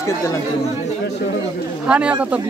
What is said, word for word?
Hani